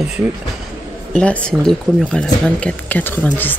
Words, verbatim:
Vu, là c'est une déco murale à vingt-quatre quatre-vingt-dix-neuf.